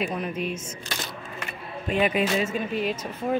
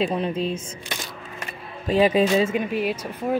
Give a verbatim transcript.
Take one of these. But yeah guys, that is gonna be it for